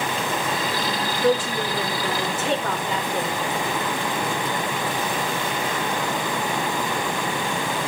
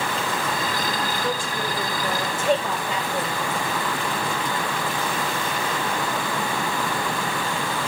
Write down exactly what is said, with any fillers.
Go to my underground and take off that road.